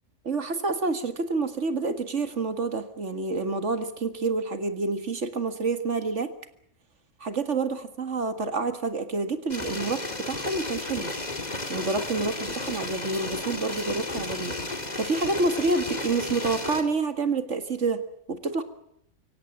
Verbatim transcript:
ايوه، حاسه اصلا الشركات المصريه بدات تتشهر في الموضوع ده، يعني موضوع السكين كير والحاجات دي. يعني في شركه مصريه اسمها ليلاك، حاجاتها برضو حاساها طرقعت فجاه كده. جبت ال- المرطب بتاعهم كان حلو، يعني جربت المرطب بتاعهم عجبني، والغسول برضو جربته عجبني. ففي حاجات مصريه بتبقي مش متوقعه ان هي هتعمل التاثير ده وبتطلع